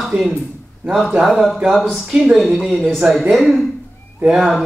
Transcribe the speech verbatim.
Den, nach der Heirat gab es Kinder in den Ehen, es sei denn, der Herr